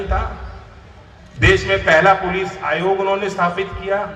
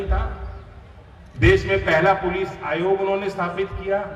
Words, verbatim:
देश में पहला पुलिस आयोग उन्होंने स्थापित किया।